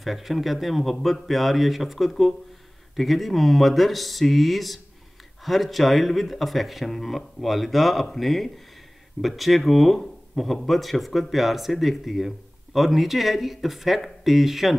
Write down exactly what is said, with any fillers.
Affection कहते हैं मोहब्बत, प्यार या शफकत को, ठीक है जी। Mother seize her child with affection, वालिदा अपने बच्चे को मोहब्बत शफकत प्यार से देखती है। और नीचे है जी अफेक्टेशन,